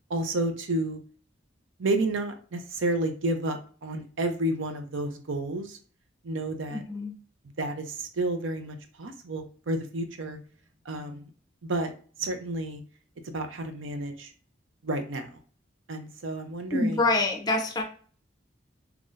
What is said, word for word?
Also to maybe not necessarily give up on every one of those goals, know that Mhm. that is still very much possible for the future, um, but certainly it's about how to manage right now. And so I'm wondering Right, that's what